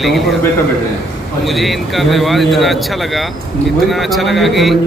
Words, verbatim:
मुझे इनका व्यवहार इतना अच्छा लगा, इतना अच्छा लगा कि